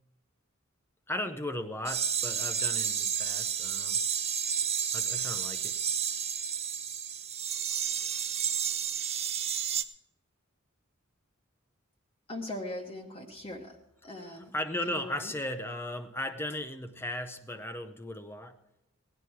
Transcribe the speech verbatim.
I don't do it a lot, but I've done it in the past. Um, I, I kind of like it. I'm sorry, I didn't quite hear that. Uh, I no Can no. you I repeat? said um, I've done it in the past, but I don't do it a lot.